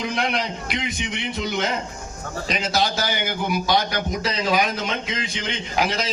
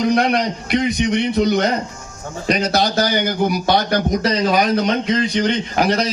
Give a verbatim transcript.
நான் கீழ் சிவரின்னு சொல்லுவேன். எங்க தாத்தா எங்க பாட்டன் புட்ட எங்க வாழ்ந்த மண் கீழ் சிவரி. அங்கதான்